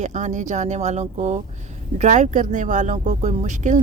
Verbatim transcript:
आने जाने वालों को, ड्राइव करने वालों को कोई मुश्किल